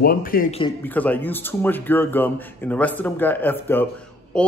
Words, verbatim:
One pancake because I used too much Gur Gum and the rest of them got effed up.